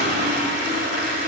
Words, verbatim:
(no speech)